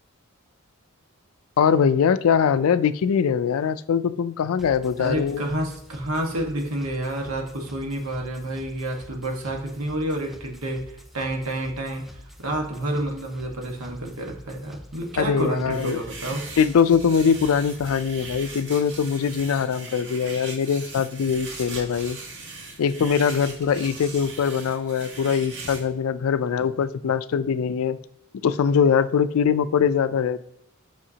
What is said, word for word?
और भैया क्या हाल है? दिख ही नहीं रहे हो यार, आजकल तो तुम कहाँ गायब हो जा अरे रहे हो? कहाँ कहाँ से दिखेंगे यार। रात को सो ही नहीं पा रहे हैं भाई। ये आजकल बरसात इतनी हो रही है और एक टिड्डे टाइम टाइम टाइम रात भर मतलब मुझे परेशान करके रखा है यार। मतलब क्या अरे करूँ यार, टिड्डों का बताओ। टिड्डो से तो मेरी पुरानी कहानी है भाई। टिड्डो ने तो मुझे जीना हराम कर दिया यार, मेरे साथ भी यही खेल है भाई। एक तो मेरा घर पूरा ईंटे के ऊपर बना हुआ है, पूरा ईंट का घर मेरा घर बना है, ऊपर से प्लास्टर भी नहीं है। तो समझो यार, थोड़े कीड़े मकोड़े ज्यादा रहते।